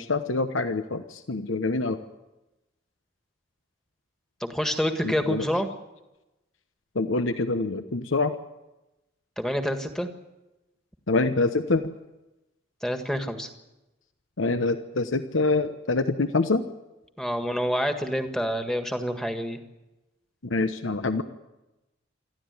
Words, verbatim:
مش هتعرف تجاوب حاجه دي خالص، انتوا جميل قوي. طب خش طب اكتب كده كود بسرعه. طب قول لي كده الكود بسرعه. تمانية تلاتة ستة تمانية تلاتة ستة تلاتة اتنين خمسة. تمانية تلاتة ستة تلاتة اتنين خمسة. اه منوعات اللي انت اللي هي مش عارف تجيب حاجه دي. ماشي انا بحبها.